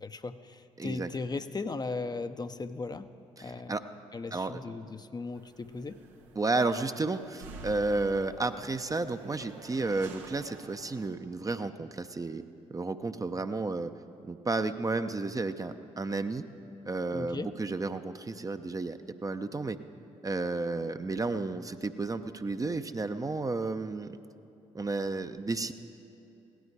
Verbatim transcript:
Pas le choix. Tu es tu es Exact. resté dans la dans cette voie-là, à Alors à la alors, suite heu de de ce moment où tu t'es posé? Ouais, alors justement, heu, après ça, donc moi j'étais, heu, donc là cette fois-ci une une vraie rencontre. Là, c'est une rencontre vraiment, heu, donc pas avec moi-même, cette fois-ci avec un un ami, heu, bon, OK. que j'avais rencontré, c'est vrai déjà il y a il y a pas mal de temps, mais heu, mais là on s'était posés un peu tous les deux et finalement, hem, on a déci